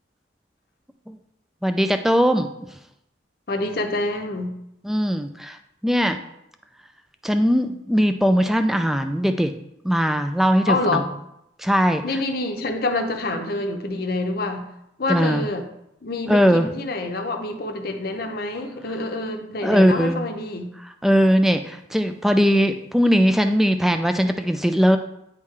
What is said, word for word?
สวัสดีจ้ะตุ้มสวัสดีจ้าแจ้งอืมเนี่ยฉันมีโปรโมชั่นอาหารเด็ดๆมาเล่าให้เธอ๋อเหรออฟังใช่นี่นี่นี่ฉันกำลังจะถามเธออยู่พอดีเลยรู้ว่าว่าเธอออมีเอไปกินที่อไหนแล้วว่ามีโปรเด็ดๆแนะนำไหมเออเออเออไหนเอไหนเล่าให้ฟังหน่อยอดีเออเนี่ยฉันพอดีพรุ่งนี้ฉันมีแผนว่าฉันจะไปกินซิดเลิก